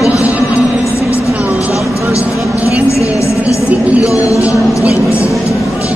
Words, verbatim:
six pounds out first from Kansas, Ezekiel Wentz.